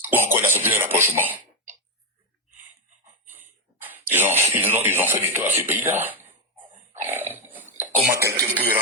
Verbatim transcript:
ou encore d'accepter le rapprochement. Ils ont, ils ont, ils ont fait du tort à ce pays-là. Comment quelqu'un peut